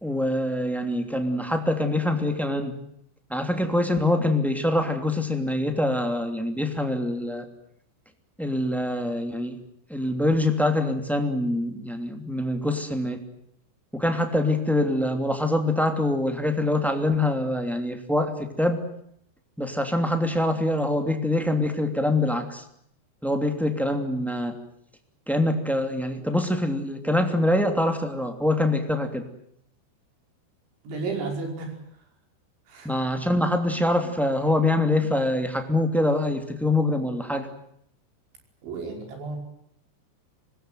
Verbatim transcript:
ويعني كان حتى كان بيفهم في ايه كمان. انا فاكر كويس ان هو كان بيشرح الجثث الميتة، يعني بيفهم ال ال يعني البيولوجي بتاعت الانسان يعني من الجثث الميتة. وكان حتى بيكتب الملاحظات بتاعته والحاجات اللي هو اتعلمها يعني في وقت في كتاب، بس عشان ما حدش يعرف يقرا هو بيكتب ايه، كان بيكتب الكلام بالعكس، اللي هو بيكتب الكلام آه، كأنك آه، يعني تبص في الكلام في مراية تعرف تقراه، هو كان بيكتبها كده. ده ليه العذاب ده؟ ما عشان ما حدش يعرف آه، هو بيعمل ايه، فيحاكموه كده بقى يفتكروه مجرم ولا حاجة. ويعني طبعا